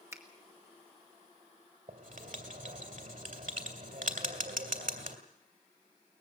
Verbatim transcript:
(no speech)